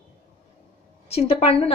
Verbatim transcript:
చింతపండు